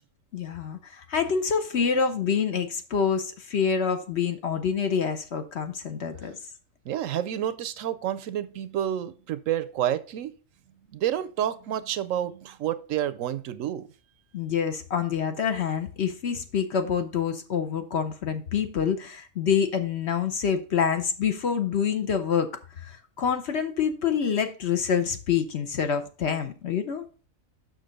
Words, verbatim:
Yeah, I think so. Fear of being exposed, fear of being ordinary as well comes under this. Yeah, have you noticed how confident people prepare quietly? They don't talk much about what they are going to do. Yes, on the other hand, if we speak about those overconfident people, they announce their plans before doing the work. Confident people let results speak instead of them, you know?